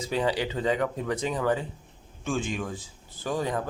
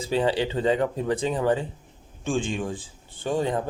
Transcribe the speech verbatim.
इस पर यहाँ एट हो जाएगा, फिर बचेंगे हमारे टू जीरोज। सो यहाँ पर